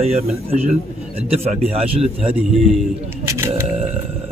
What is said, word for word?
من أجل الدفع بها عجلة هذه